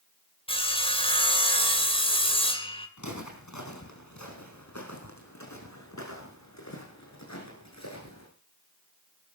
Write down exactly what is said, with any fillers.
(no speech)